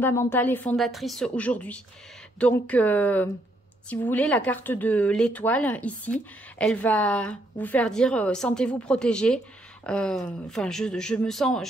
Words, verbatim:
fondamentale et fondatrice aujourd'hui. Donc, euh, si vous voulez, la carte de l'étoile, ici, elle va vous faire dire euh, « sentez-vous protégé ». Euh, enfin, je, je me sens,